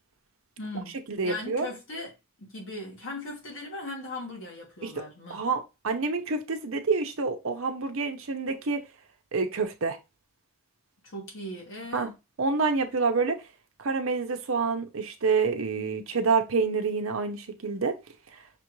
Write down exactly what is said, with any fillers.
O Hımm. şekilde Yani yapıyor. köfte gibi hem köfteleri var hem de hamburger İşte yapıyorlar mı? ha annemin köftesi dedi ya, işte o o hamburgerin içindeki, eee, köfte. Çok iyi. Eee? Hah, ondan yapıyorlar böyle karamelize soğan, işte, eee, cheddar peyniri yine aynı şekilde.